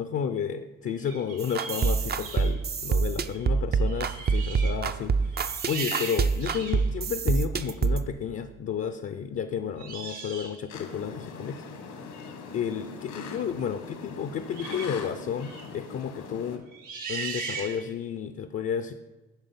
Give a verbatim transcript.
Como que se hizo como una fama así total, ¿no? De las mismas personas se disfrazaban así. Oye, pero yo tengo, siempre he tenido como que unas pequeñas dudas ahí, ya que, bueno, no suelo ver muchas películas de cómics. El, ¿qué, qué- bueno, ¿qué tipo, qué película de Guasón es como que tuvo un, un desarrollo así, que se podría decir?